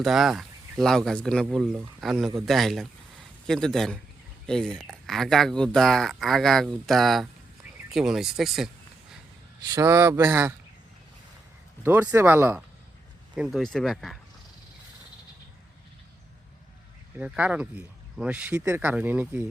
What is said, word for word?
দা লাউ গাছগুলো বললো আপনাকে দেখাইলাম, কিন্তু দেন এই যে আগা গুদা আগা গুদা কেমন হয়েছে দেখছেন, সব বেহা ধরছে ভালো কিন্তু হয়েছে বেকা। এটার কারণ কি? মানে শীতের কারণে নাকি